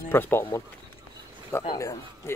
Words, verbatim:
Press bottom one. That, that one. Yeah.